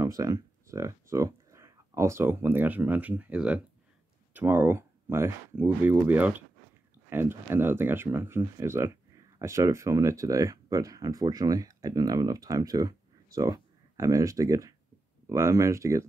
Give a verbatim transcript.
what I'm saying. So, so also one thing I should mention is that tomorrow my movie will be out, and another thing I should mention is that I started filming it today, but unfortunately I didn't have enough time to. So I managed to get, well, I managed to get